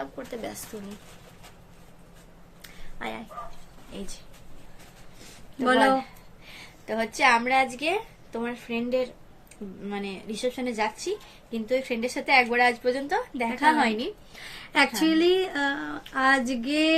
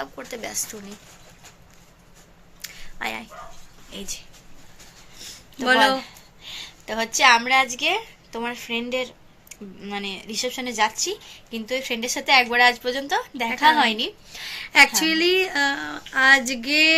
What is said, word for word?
করতে ব্যস্ত নেই। আয় আয়, এই যে বলো। তো হচ্ছে আমরা আজকে তোমার ফ্রেন্ডের মানে রিসেপশনে যাচ্ছি, কিন্তু ওই ফ্রেন্ডের সাথে একবার আজ পর্যন্ত দেখা হয়নি। অ্যাকচুয়ালি আজকে